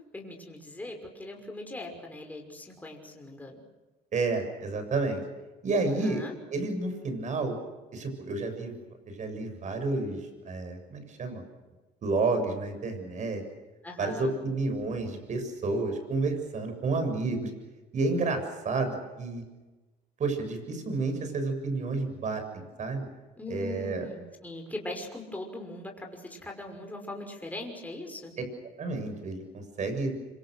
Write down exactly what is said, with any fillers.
Permite me dizer, porque ele é um filme de época, né, ele é de cinquenta, se não me engano. É, exatamente. E aí, Aham. ele no final, e tipo, eu já vi va já li vários, eh, como é que chama? Blogs na internet, várias Aham. opiniões de pessoas conversando com amigos, e é engraçado que, poxa, dificilmente essas opiniões batem, sabe. Eh Hum, sim, porque mexe com todo mundo, a cabeça de cada um de uma forma diferente, é isso? Exatamente, ele consegue